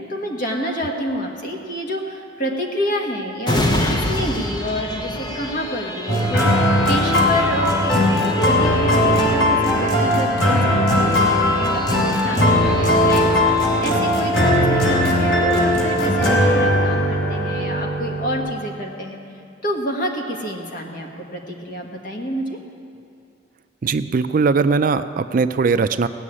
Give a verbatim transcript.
तो मैं जानना चाहती हूँ आपसे कि ये जो प्रतिक्रिया है या किसने दी और जैसे कहाँ पर दी? कोई पेशेवर अ, प्रतिक्रिया दी या किसी व्यक्तिगत अ, अपने फैमिली में फ्रेंड्स ऐसे कोई दोस्त हैं या फिर जैसे आप कोई काम करते हैं या आप कोई और चीज़ें करते हैं, तो वहाँ के किसी इंसान ने आपको प्रतिक्रिया आप बताएँगे मुझे? जी, बिल्कुल, अगर मैं ना अपने थोड़े रचना